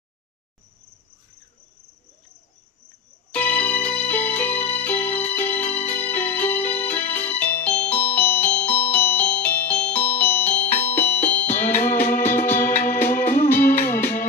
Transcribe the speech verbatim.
(no speech)